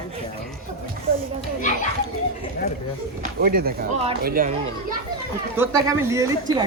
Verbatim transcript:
ওইটা দেখা ওইটা আমি তোর থেকে আমি নিয়ে নিচ্ছি।